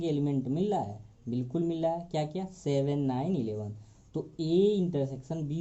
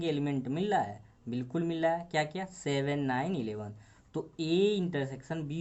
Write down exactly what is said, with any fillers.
Element मिल रहा है, बिल्कुल मिल रहा है। क्या क्या, सेवन नाइन इलेवन। तो ए इंटरसेक्शन बी